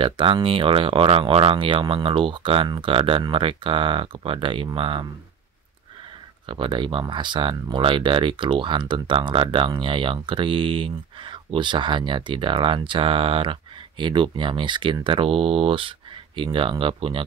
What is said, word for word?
datangi oleh orang-orang yang mengeluhkan keadaan mereka kepada imam kepada Imam Hasan, mulai dari keluhan tentang ladangnya yang kering, usahanya tidak lancar, hidupnya miskin terus, hingga enggak punya